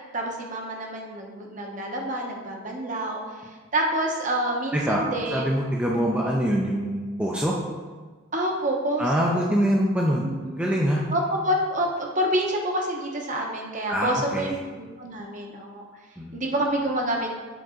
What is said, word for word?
tapos si mama naman nag naglalaba, nagbabanlaw. Tapos, ah, Teka, minsan sabi mo din taga-bomba, ano yun, yung poso? Opo, Ah, poso. buti meron pa nun, ang galing, ah. Opo, por opo, probinsya po kasi dito sa amin kaya Ah, poso po yung okey. tinitirhan namin, oo. Hindi po Hmm. kami gumagamit